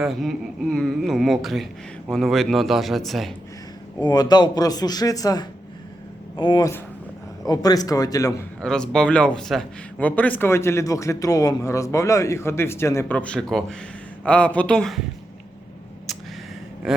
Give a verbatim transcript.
Ну, мокрий, воно видно навіть цей. О, дав просушитися. От. Оприскувателем розбавляв все. В оприскувателі двохлітровому розбавляв і ходив, стіни пропшикав. А потім